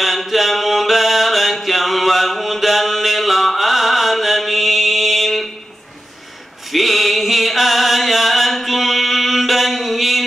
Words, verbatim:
مباركا وهدى للعالمين فيه آيات